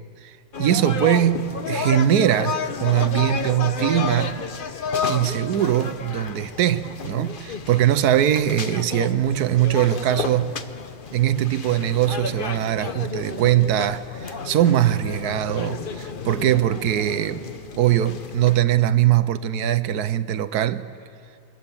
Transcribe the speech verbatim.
Y eso pues genera un ambiente, un clima inseguro donde estés, ¿no? Porque no sabes eh, si en, mucho, en muchos de los casos en este tipo de negocios se van a dar ajustes de cuentas, son más arriesgados. ¿Por qué? Porque, obvio, no tenés las mismas oportunidades que la gente local